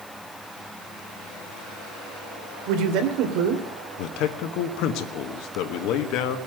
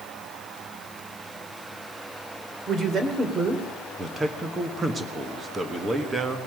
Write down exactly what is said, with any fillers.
Would you then conclude? The technical principles that we laid down